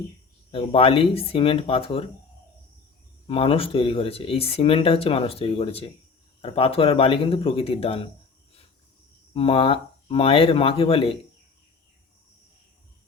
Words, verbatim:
দেখো বালি, সিমেন্ট, পাথর মানুষ তৈরি করেছে। এই সিমেন্টটা হচ্ছে মানুষ তৈরি করেছে, আর পাথর আর বালি কিন্তু প্রকৃতির দান। মা মায়ের মাকে বলে